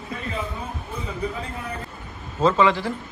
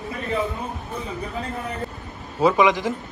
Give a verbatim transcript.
ਹੋਰ ਪਲਾ ਜਤਨ